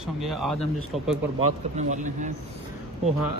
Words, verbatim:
होंगे। आज हम जिस टॉपिक पर बात करने वाले हैं वो है